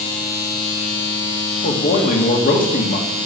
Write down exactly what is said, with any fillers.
or boiling or roasting mud.